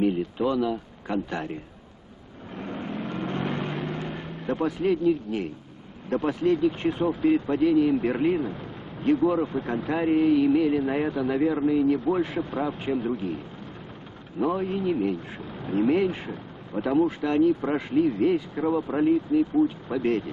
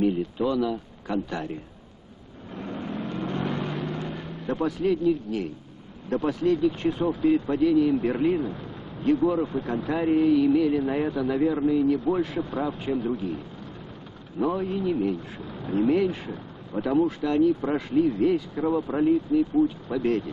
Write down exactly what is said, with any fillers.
Мелитона Кантария. До последних дней, до последних часов перед падением Берлина, Егоров и Кантария имели на это, наверное, не больше прав, чем другие. Но и не меньше, не меньше, потому что они прошли весь кровопролитный путь к победе.